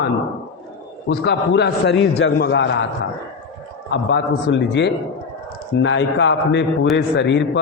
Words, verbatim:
उसका पूरा शरीर जगमगा रहा था। अब बात को सुन लीजिए, नायिका अपने पूरे शरीर पर